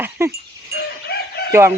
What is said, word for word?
จอง